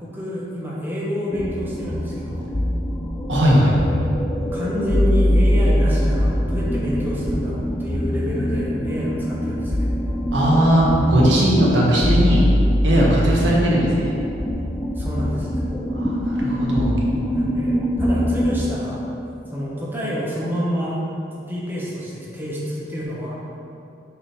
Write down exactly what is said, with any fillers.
僕、今、英語を勉強してるんですけど、はい。完全に エーアイ なしならどうやって勉強するんだろうっていうレベルで エーアイ を使ってるんですね。ああ、ご自身の学習に エーアイ を活用されてるんですね。そうなんですね。ああ、なるほど。なんで、ただズルしたら、その答えをそのまんまコピーペーストして提出っていうのは、